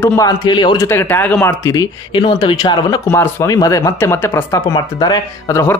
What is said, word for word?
ಕುಟುಂಬ ಅಂತ ಹೇಳಿ ಅವ್ರ ಜೊತೆಗೆ ಟ್ಯಾಗ್ ಮಾಡ್ತೀರಿ ಎನ್ನುವಂಥ ವಿಚಾರವನ್ನು ಕುಮಾರಸ್ವಾಮಿ ಮತ್ತೆ ಮತ್ತೆ ಮತ್ತೆ ಪ್ರಸ್ತಾಪ ಮಾಡ್ತಿದ್ದಾರೆ. ಅದರ ಹೊರತು